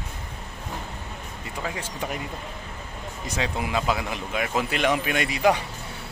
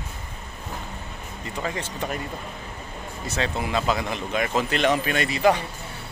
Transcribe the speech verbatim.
Dito kayo guys, punta kayo dito. Isa itong napakagandang lugar. Konti lang ang Pinoy dito.